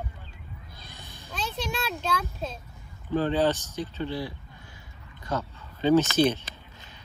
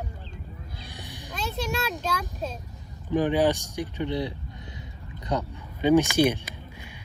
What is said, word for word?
Why is it not dump it? No, they are stick to the cup. Let me see it.